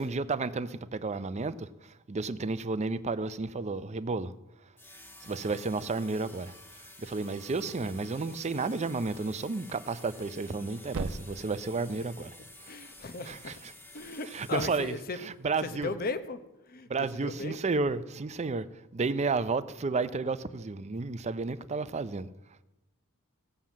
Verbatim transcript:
Um dia eu tava entrando assim pra pegar o armamento, e daí o subtenente Volney me parou assim e falou: Rebolo, você vai ser nosso armeiro agora. Eu falei: mas eu, senhor? Mas eu não sei nada de armamento, eu não sou capacitado pra isso. Ele falou: não interessa, você vai ser o armeiro agora. Eu ah, falei: você, Brasil. Você deu bem, pô? Brasil, sim bem? senhor, sim senhor. Dei meia volta e fui lá entregar os fuzil. Nem sabia nem o que eu tava fazendo.